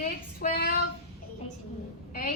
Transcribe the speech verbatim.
six, twelve, eighteen.